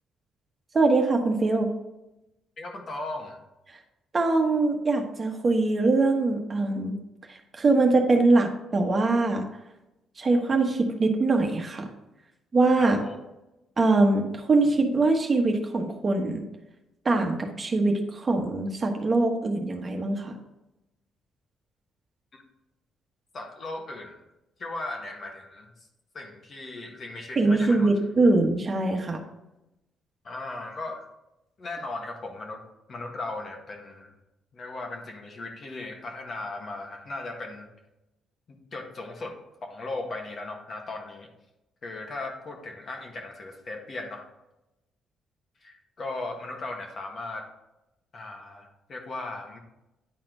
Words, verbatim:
สวัสดีค่ะคุณฟิลพี่ครับคุณตองต้องอยากจะคุยเรื่องเอ่มคือมันจะเป็นหลักแต่ว่าใช้ความคิดนิดหน่อยค่ะว่าครับผมเอ่มคุณคิดว่าชีวิตของคุณต่างกับชีวิตของสัตว์โลกอื่นยังไงบ้างคะสัตว์โลกอื่นที่ว่าเนี่ยหมายถึงสิ่งที่สิ่งมีชีวิตสิ่งที่ไม่ใช่มนุษย์มีชีวิตอื่นใช่ค่ะอ่าก็แน่นอนครับผมมนุษย์มนุษย์เราเนี่ยเป็นเรียกว่าเป็นสิ่งมีชีวิตที่พัฒนามาน่าจะเป็นจุดสูงสุดของโลกใบนี้แล้วเนาะณตอนนี้คือถ้าพูดถึงอ้างอิงจากหนังสือสเตเปียนเนาะ ก็มนุษย์เราเนี่ยสามารถอ่าเรียกว่า